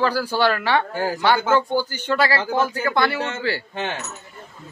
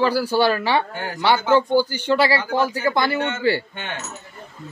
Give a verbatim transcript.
Percent সোলারের না, মাত্র পঁচিশশো টাকা কল থেকে পানি উঠবে। হ্যাঁ